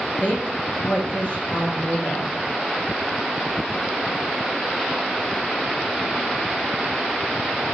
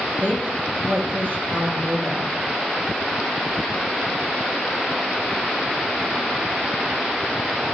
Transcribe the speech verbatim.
Big whitefish alfredo.